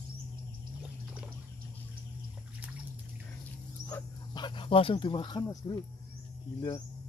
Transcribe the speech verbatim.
Langsung dimakan Mas Bro. Gila.